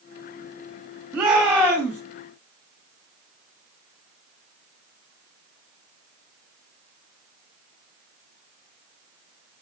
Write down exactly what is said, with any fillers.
Closed!